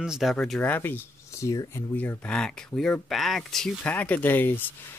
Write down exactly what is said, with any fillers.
Dapper Drabby here, and we are back. We are back to Pack-A-Days.